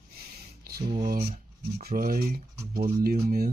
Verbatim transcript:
So our dry volume is